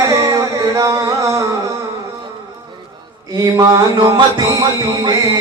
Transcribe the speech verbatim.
ईमान मदीने